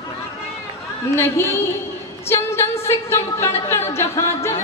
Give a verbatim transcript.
नहीं चंदन से कम कण कण जहां